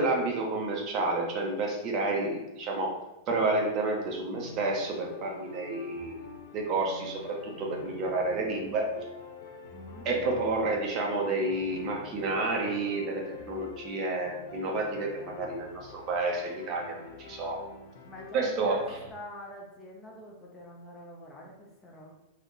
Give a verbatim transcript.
L'ambito commerciale, cioè investirei, diciamo, prevalentemente su me stesso per farmi dei, dei corsi, soprattutto per migliorare le lingue e proporre, diciamo, dei macchinari, delle tecnologie innovative che magari nel nostro paese, in Italia, non ci sono. Ma tu hai già Questo, questa l'azienda dove poter andare a lavorare questa roba?